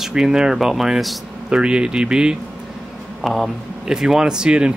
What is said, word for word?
screen there, about minus thirty-eight D B. Um, if you want to see it in